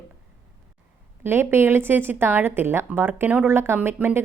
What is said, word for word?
ലേ പേളി ചേച്ചി താഴത്തില്ല. വർക്കിനോടുള്ള കമ്മിറ്റ്മെൻറ്റ്